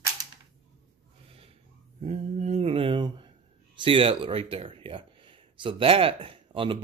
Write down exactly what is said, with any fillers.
I don't know. See that right there? Yeah. So that on the